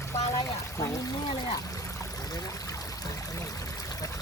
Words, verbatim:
ปลาอะไรอ่ะปลาแน่เลยอ่ะ